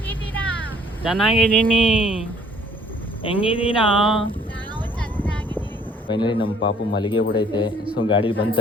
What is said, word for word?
ಚೆನ್ನಾಗಿದ್ದೀನಿ. ಹೆಂಗಿದ್ದೀರಾ? ಫೈನಲಿ ನಮ್ಮ ಪಾಪು ಮಲ್ಲಿಗೆ ಹೊಡೈತೆ. ಸೊ ಗಾಡಿ ಬಂತ